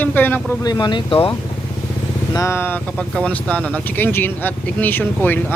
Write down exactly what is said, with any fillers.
Kayo ng problema nito na kapag ka once na ano, nag check engine at ignition coil